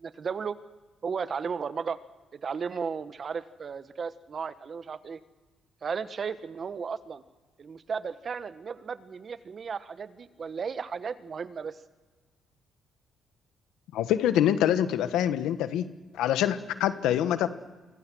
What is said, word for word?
نتداوله، هو يتعلموا برمجه، يتعلموا مش عارف ذكاء اصطناعي، يتعلموا مش عارف ايه. فهل انت شايف ان هو اصلا المستقبل فعلا مبني مية في المية على الحاجات دي ولا هي حاجات مهمه بس؟ هو فكره ان انت لازم تبقى فاهم اللي انت فيه علشان حتى يوم ما